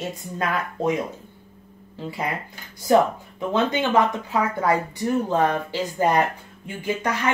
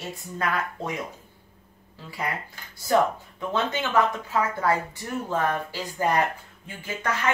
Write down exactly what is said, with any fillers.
it's not oily. Okay, so the one thing about the product that I do love is that you get the